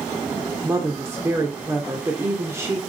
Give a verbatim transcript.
Mother was very clever, but even she